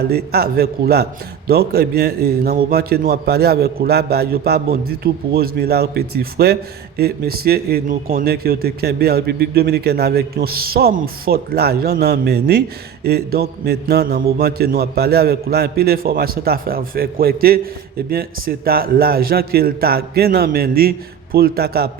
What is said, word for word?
parler avec vous là. Donc, eh bien, dans le moment que nous avons parlé avec vous là, bah, il n'y a pas bon du tout pour Rose Millard, petit frère. Et monsieur, et nous connaissons que vous êtes en République Dominicaine avec une somme forte l'argent dans meni. Et donc, maintenant, dans le moment que nous avons parlé avec vous là, et puis l'information t'a fait faire quoi que, eh bien, c'est l'argent qu'il t'a gagné dans meni pour ta capable